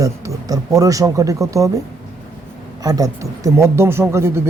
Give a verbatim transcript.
আটাত্তর, তার পরের সংখ্যাটি কত হবে? আটাত্তর। তো মধ্যম সংখ্যা যদি